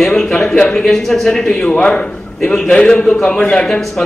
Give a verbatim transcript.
They will collect the applications and send it to you, or they will guide them to come and attend